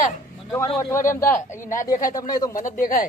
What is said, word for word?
તમારે અઠવાડિયે એમ થાય ના દેખાય તમને તો મને જ દેખાય.